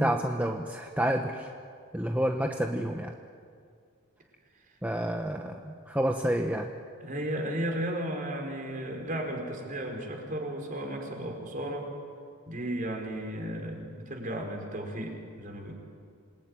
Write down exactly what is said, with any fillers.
بتاع صن داونز تعادل اللي هو المكسب ليهم يعني. فخبر سيء يعني. هي هي الرياضة يعني لعبة للتسلية مش أكتر، وسواء مكسب أو خسارة دي يعني بترجع للتوفيق.